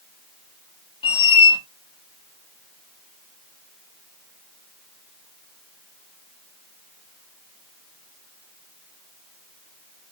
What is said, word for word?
(no speech)